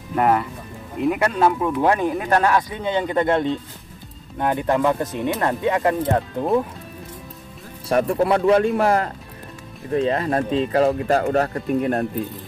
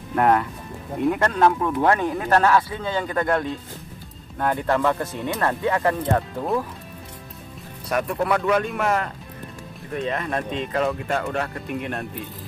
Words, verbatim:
Nah, ini kan enam puluh dua nih, ini ya. Tanah aslinya yang kita gali. Nah, ditambah ke sini nanti akan jatuh satu koma dua lima gitu ya. Nanti ya. Kalau kita udah ketinggi nanti.